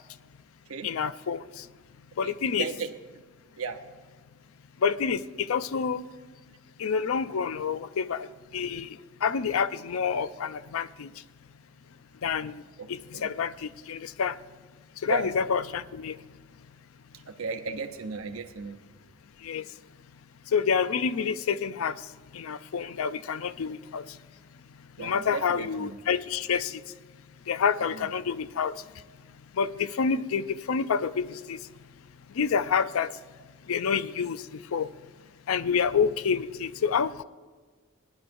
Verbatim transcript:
in Okay. our phones. But the thing Yes. is, eh, Yeah. but the thing is, it also, in the long run or whatever, the having the app is more of an advantage than its disadvantage. You understand? So that's the Yeah. example I was trying to make. Okay. I, I get to know. I get to know. Yes. So there are really, really certain apps in our phone that we cannot do without. No Yeah. matter how you Definitely. try to stress it, there are apps that we Mm. cannot do without. But the funny, the, the funny part of it is this: these are apps that were not used before, and we are okay with it. So how